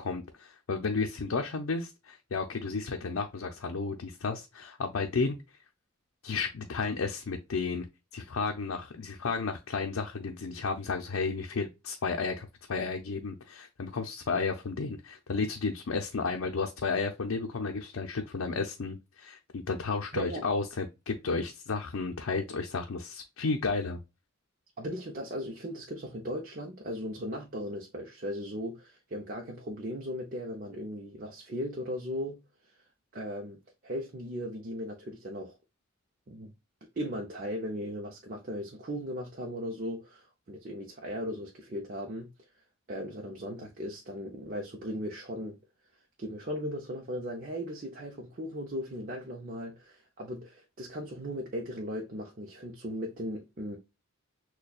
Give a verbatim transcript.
kommt. Weil wenn du jetzt in Deutschland bist, ja, okay, du siehst vielleicht den Nachbarn und sagst Hallo, dies, das. Aber bei denen, die, sch- die teilen Essen mit denen. Sie fragen nach, sie fragen nach kleinen Sachen, die sie nicht haben, sagen so, hey, mir fehlt zwei Eier, kannst du mir zwei Eier geben? Dann bekommst du zwei Eier von denen. Dann lädst du die zum Essen ein, weil du hast zwei Eier von denen bekommen, dann gibst du dir ein Stück von deinem Essen. Dann, dann tauscht ihr euch Ja. aus, dann gebt ihr euch Sachen, teilt euch Sachen. Das ist viel geiler. Aber nicht nur das, also ich finde, das gibt es auch in Deutschland. Also unsere Nachbarin ist beispielsweise so, wir haben gar kein Problem so mit der, wenn man irgendwie was fehlt oder so. Ähm, helfen wir, wir geben ihr natürlich dann auch immer einen Teil, wenn wir irgendwie was gemacht haben, wenn wir jetzt einen Kuchen gemacht haben oder so und jetzt irgendwie zwei Eier oder sowas gefehlt haben, ähm, das dann am Sonntag ist, dann, weißt du, bringen wir schon, gehen wir schon rüber zur Nachbarin und sagen, hey, bist du Teil vom Kuchen und so, vielen Dank nochmal. Aber das kannst du auch nur mit älteren Leuten machen. Ich finde so mit den mm,